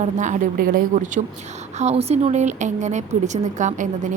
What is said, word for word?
നടന്ന അടിപിടികളെക്കുറിച്ചും ഹൗസിനുള്ളിൽ എങ്ങനെ പിടിച്ചു നിൽക്കാം എന്നതിനെ